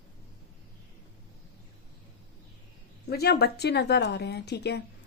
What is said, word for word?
मुझे यहाँ बच्चे नजर आ रहे हैं, ठीक है,